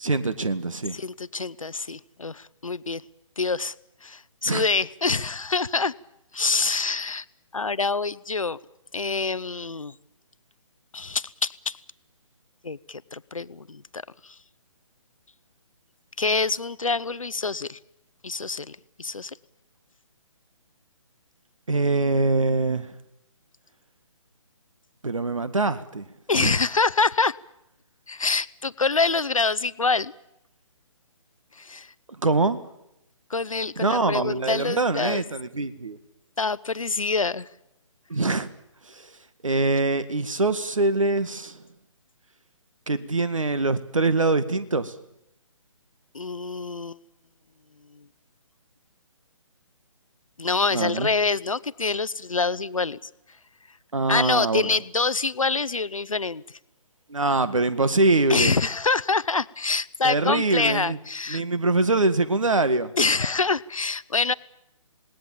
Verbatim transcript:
ciento ochenta, sí. ciento ochenta, sí. Uf, muy bien. Dios, sudé. Ahora voy yo. Eh, ¿qué, ¿Qué otra pregunta? ¿Qué es un triángulo isósceles? Isósceles. ¿Isósceles? Eh, pero me mataste. Tú con lo de los grados igual. ¿Cómo? Con, el, con no, la pregunta la de los grados no es tan difícil. Estaba parecida. eh, ¿Isósceles que tiene los tres lados distintos? Mm, no, es no, al no. revés, ¿no? Que tiene los tres lados iguales. Ah, ah no, bueno. Tiene dos iguales y uno diferente. No, pero imposible. Está terrible. Compleja. Mi, mi profesor del secundario. Bueno.